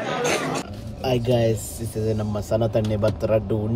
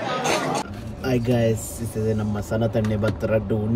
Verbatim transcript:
Hi guys, this is ನಮ್ಮ ಸನಾತನ್ ನೇಬತ್ ರಡ್ಡು